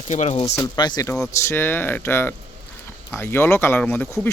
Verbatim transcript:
একেবারে wholesale price. এটা হচ্ছে এটা ইয়েলো কালারের মধ্যে খুবই